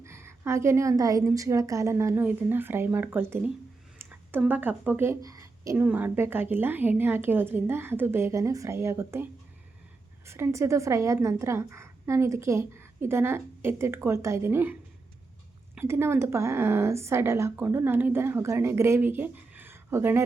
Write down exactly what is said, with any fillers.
ಹಾಗೆಯೇ ಒಂದು ಐದು ನಿಮಿಷಗಳ ಕಾಲ ನಾನು ಇದನ್ನು ಫ್ರೈ ಮಾಡ್ಕೊಳ್ತೀನಿ. ತುಂಬ ಕಪ್ಪಗೆ ಏನು ಮಾಡಬೇಕಾಗಿಲ್ಲ, ಎಣ್ಣೆ ಹಾಕಿರೋದ್ರಿಂದ ಅದು ಬೇಗನೆ ಫ್ರೈ ಆಗುತ್ತೆ. ಫ್ರೆಂಡ್ಸ್, ಇದು ಫ್ರೈ ಆದ ನಂತರ ನಾನು ಇದಕ್ಕೆ ಇದನ್ನು ಎತ್ತಿಟ್ಕೊಳ್ತಾ ಇದ್ದೀನಿ. ಇದನ್ನು ಒಂದು ಪಾ ಸೈಡಲ್ಲಿ ಹಾಕ್ಕೊಂಡು ನಾನು ಇದನ್ನು ಒಗ್ಗರಣೆ ಗ್ರೇವಿಗೆ ಒಗ್ಗರಣೆ